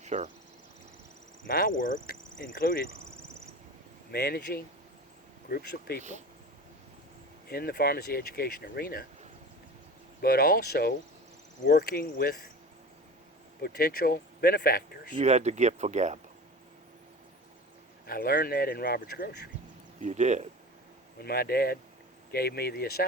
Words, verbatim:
Sure. My work included managing groups of people in the pharmacy education arena, but also working with potential benefactors. You had the gift for gab. I learned that in Robert's Grocery. You did. When my dad gave me the assignment.